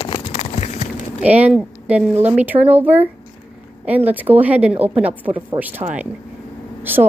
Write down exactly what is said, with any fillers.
And then let me turn over, and let's go ahead and open up for the first time. So